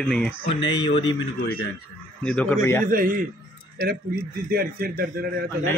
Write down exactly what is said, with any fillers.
नहीं है ओ नहीं ओदी मैनू कोई टेंशन नहीं जो रुपया सही तेरा पूरी दिहाड़ी सिर दर्द रहा